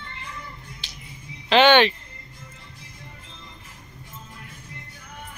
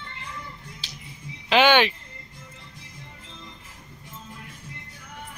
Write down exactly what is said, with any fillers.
Hey!